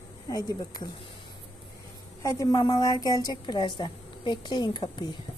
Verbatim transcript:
Hadi bakalım. Hadi mamalar gelecek birazdan. Bekleyin kapıyı.